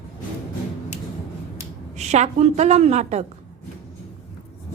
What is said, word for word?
शाकुंतलम नाटक